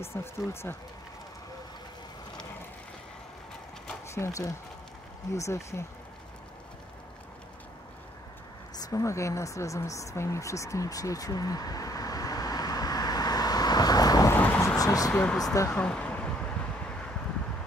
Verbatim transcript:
Jest w Tulcach. Księże Józefie, wspomagaj nas razem z Twoimi wszystkimi przyjaciółmi, którzy przeszli obóz Dachau.